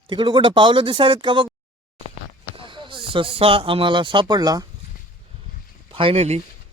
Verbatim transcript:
तिकडं कुठं पावलं दिसायलेत का बघ. ससा आम्हाला सापडला फायनली.